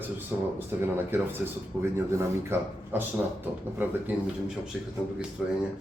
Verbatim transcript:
że są ustawione na kierowcy, jest odpowiednia dynamika, aż nadto. Naprawdę klient będzie musiał przejechać na drugie strojenie.